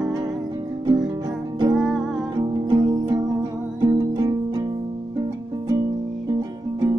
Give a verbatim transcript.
(no speech)